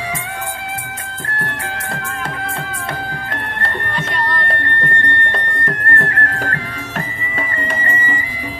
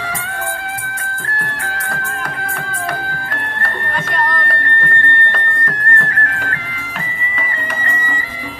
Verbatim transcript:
Masya Allah.